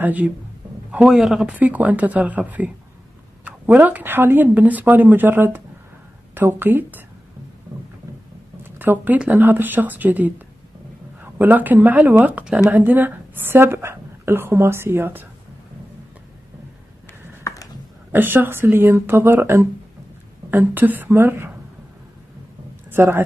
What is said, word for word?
عجيب، هو يرغب فيك وأنت ترغب فيه. ولكن حاليا بالنسبة لي مجرد توقيت توقيت لأن هذا الشخص جديد. ولكن مع الوقت، لأن عندنا سبع الخماسيات، الشخص اللي ينتظر أن أن تثمر زرعة